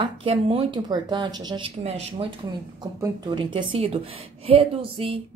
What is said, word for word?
Aqui é muito importante, a gente que mexe muito com, com pintura em tecido, reduzir